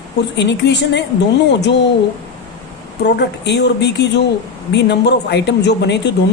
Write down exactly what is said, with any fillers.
और इनिक्वेशन है दोनों जो प्रोडक्ट ए और बी की जो भी नंबर ऑफ आइटम जो बने थे दोनों